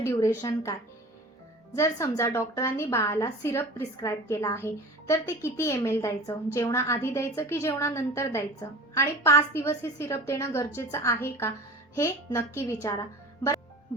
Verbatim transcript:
Duration काय? जर समजा डॉक्टरांनी बाळाला सिरप प्रिस्क्राईब केला आहे तर ते किती एम एल द्यायचं, जेवणाआधी द्यायचं की जेवणानंतर द्यायचं, आणि पाच दिवस हे सिरप देणं गरजेचं आहे का हे नक्की विचारा.